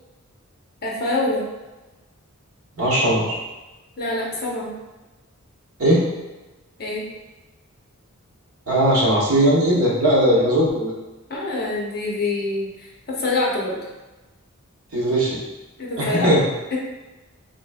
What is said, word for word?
افعوله. عشر. لا لا، سبعة. ايه؟ ايه. اه عشان عصير يعني، ايه ده؟ لا ده يبقى زود ده. اه، دي دي اتسرعت برضه. دي غشي. انت اتسرعت.